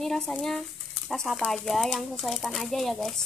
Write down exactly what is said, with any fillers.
Ini rasanya rasa apa aja, yang sesuaikan aja ya guys.